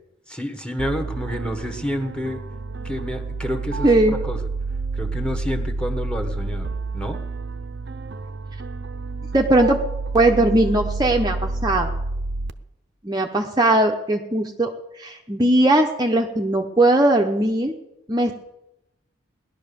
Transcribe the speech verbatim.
Sí, sí me hago como que no se siente, que me, creo que esa es otra Sí, cosa. Creo que uno siente cuando lo han soñado, ¿no? de pronto puedes dormir, no sé, me ha pasado. Me ha pasado que justo días en los que no puedo dormir, me